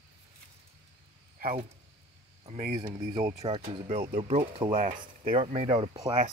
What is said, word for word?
how amazing these old tractors are built. They're built to last. They aren't made out of plastic.